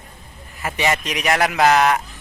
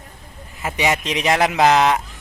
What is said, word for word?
Hati-hati di jalan, Mbak.